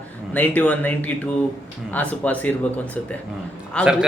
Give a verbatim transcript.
Ninety one ninety two ಆಸುಪಾಸು ಇರ್ಬೇಕು ಅನ್ಸುತ್ತೆ.